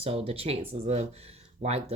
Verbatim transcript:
So the chances of like the